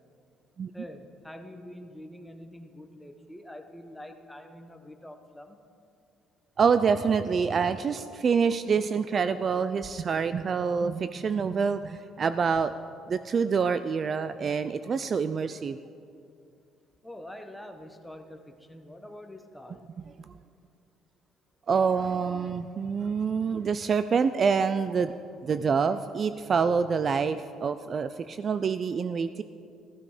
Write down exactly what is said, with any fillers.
Hey, have you been reading anything good lately? I feel like I'm in a bit of slump. Oh, definitely. I just finished this incredible historical fiction novel about the Tudor era, and it was so immersive. Oh, I love historical fiction. What about this called? Um, hmm, The Serpent and the, the Dove. It followed the life of a fictional lady in waiting.